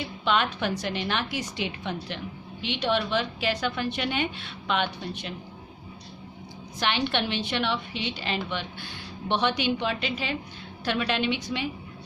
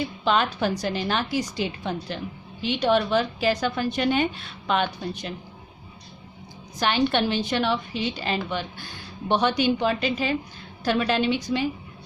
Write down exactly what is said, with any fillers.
Path function है, ना कि स्टेट फंक्शन। हीट और वर्क कैसा फंक्शन है? Path function. Sign convention of heat and work बहुत ही इंपॉर्टेंट है थर्मोडायनेमिक्स में।